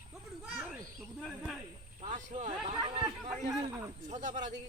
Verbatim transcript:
সদাপাড়া দেখি